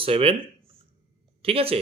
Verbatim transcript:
Seven, ঠিক আছে।